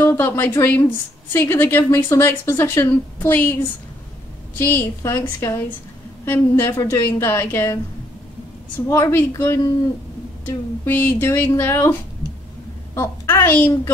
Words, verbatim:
about my dreams. So you're gonna give me some exposition, please? Gee, thanks guys. I'm never doing that again. So what are we going to be doing now? Well, I'm going